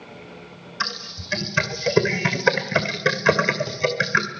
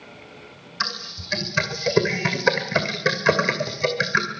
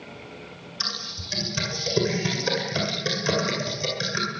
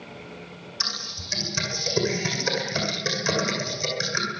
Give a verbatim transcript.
(no speech)